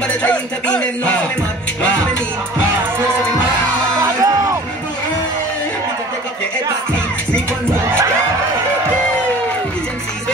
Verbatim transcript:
Para tayo intervene, no se me mad, no se me lead, no se me mad. Take up your head back, sleep on me.